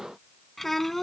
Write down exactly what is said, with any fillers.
Um,